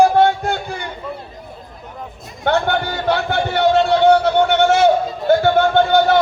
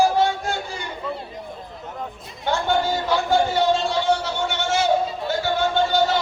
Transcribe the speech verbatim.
বানবাটি বানবাটি